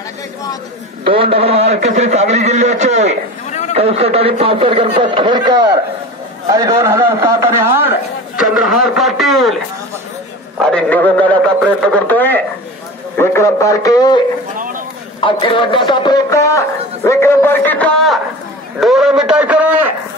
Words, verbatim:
दोन डबल महाराष्ट्र सांगली जिल्ह्याचे चौसष्ट आणि पासष्ट गणपत खोडकर आणि दोन हजार सात आणि आठ चंद्रहार पाटील आणि निघून जाण्याचा प्रयत्न करतोय विक्रम पारखे. अखेर वाढण्याचा प्रयत्न विक्रम पारखेचा डोळा मिटायचं